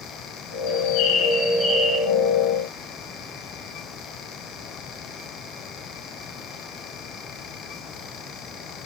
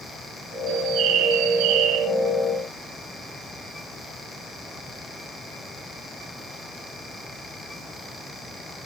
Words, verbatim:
(no speech)